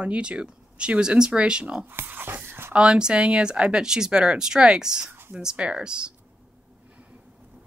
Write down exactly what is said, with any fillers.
on YouTube. She was inspirational. All I'm saying is, I bet she's better at strikes than spares.